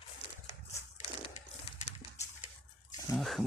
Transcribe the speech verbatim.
Ах,